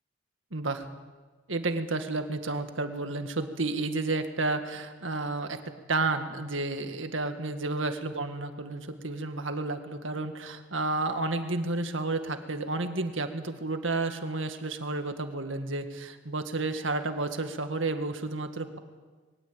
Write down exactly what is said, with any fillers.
বাহ! এটা কিন্তু আসলে আপনি চমৎকার বললেন। সত্যি এই যে, যে একটা আ একটা টান যে এটা আপনি যেভাবে আসলে বর্ণনা করলেন সত্যি ভীষণ ভালো লাগলো। কারণ আ অনেকদিন ধরে শহরে থাকলে অনেকদিন কি আপনি তো পুরোটা সময় আসলে শহরের কথা বললেন যে, বছরের সারাটা বছর শহরে এবং শুধুমাত্র